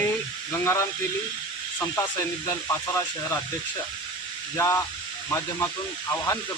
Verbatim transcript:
गंगाराम तेली समता सैनिक दल पाचोरा शहर अध्यक्ष या माध्यमातून आवाहन करतो